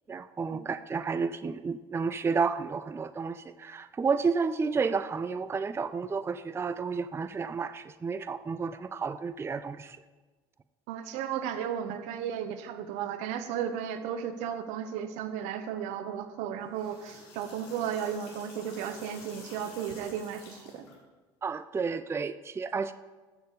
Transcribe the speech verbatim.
然后感觉还是挺能学到很多很多东西。不过计算机这一个行业，我感觉找工作和学到的东西好像是两码事情，因为找工作他们考的都是别的东西。哦，其实我感觉我们专业也差不多了，感觉所有专业都是教的东西相对来说比较落后，然后找工作要用的东西就比较先进，需要自己再另外去学。啊，对对，其实而且